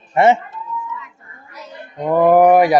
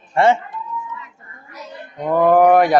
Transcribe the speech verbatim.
ฮะโอ้ยอย่า